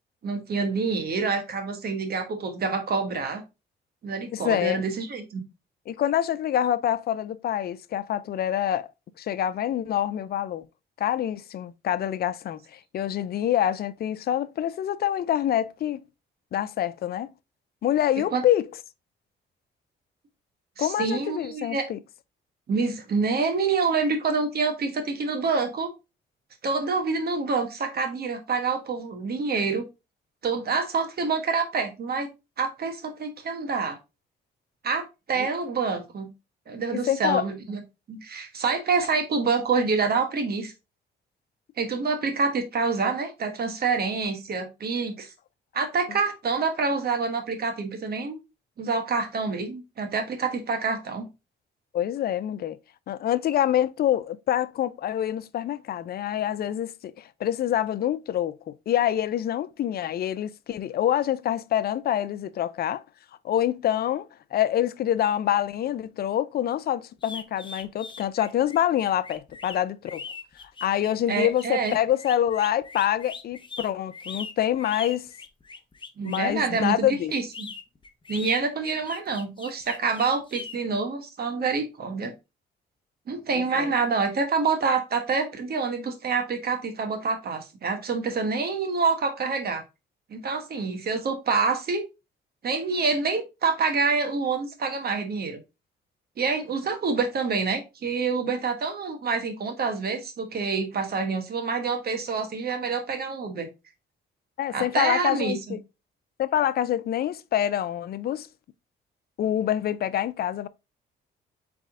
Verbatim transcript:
Não tinha dinheiro, aí ficava sem ligar pro povo, ficava a cobrar. Isso Misericórdia, era é. desse jeito. E quando a gente ligava para fora do país, que a fatura era, chegava enorme o valor, caríssimo cada ligação. E hoje em dia a gente só precisa ter uma internet que dá certo, né? Mulher, e E o quando... Pix? Como a gente Sim, vive sem o Pix? mis- né, menina? Eu lembro quando eu não tinha Pix, eu tinha que ir no banco. Toda a vida no banco, sacar dinheiro, pagar o povo dinheiro. Toda a sorte que o banco era perto, mas a pessoa tem que andar até o banco. Meu Deus E do sem céu. falar, Só em pensar em ir pro banco hoje em dia já dá uma preguiça. Tem tudo no aplicativo para usar, né? Da transferência, Pix, até cartão dá para usar agora no aplicativo. Não precisa nem usar o cartão mesmo. Tem até aplicativo para cartão. Pois é, mulher. An- Antigamente, tu- pra comp- eu ia no supermercado, né? Aí, às vezes, ti- precisava de um troco. E aí, eles não tinham. Aí, eles queriam... Ou a gente ficava esperando para eles ir trocar, ou então, eh, eles queriam dar uma balinha de troco, não só do supermercado, mas em todo canto. Já tem umas balinhas lá perto para dar de troco. Aí, hoje em dia, você É, é, pega o celular e paga e pronto. Não tem mais, mais verdade, é muito nada disso. difícil. Ninguém anda com dinheiro mais, não. Poxa, se acabar o Pix de novo, só misericórdia. Não tem Pois mais é. nada, ó. Até para botar, até de ônibus tem aplicativo para botar passe. A pessoa não precisa nem ir no local carregar. Então, assim, se eu uso o passe, nem dinheiro, nem para pagar o ônibus paga mais dinheiro. E aí usa Uber também, né? Que o Uber tá tão mais em conta às vezes do que ir passagem. Se for mais de uma pessoa assim, já é melhor pegar um Uber. É, sem falar que Até a nisso. gente, sem falar que a gente nem espera ônibus, o Uber vem pegar em casa.